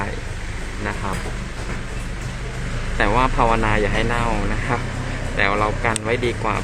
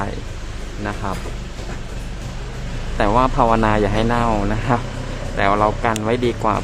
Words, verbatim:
นะครับแต่ว่าภาวนาอย่าให้เน่านะครับแต่เรากันไว้ดีกว่า